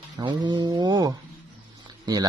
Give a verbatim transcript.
โอ้นี่แหละ